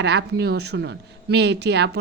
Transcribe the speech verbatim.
আর আপনিও শুনুন। মেয়েটি আপন